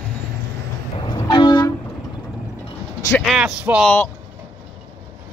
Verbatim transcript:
To asphalt.